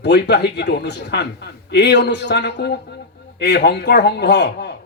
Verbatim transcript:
বৈবাহিক যিটো অনুষ্ঠান, এই অনুষ্ঠানকো এই শংকৰ সংঘ